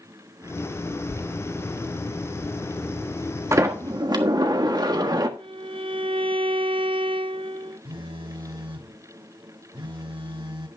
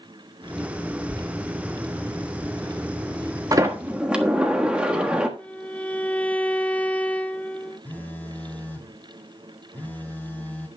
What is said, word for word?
(no speech)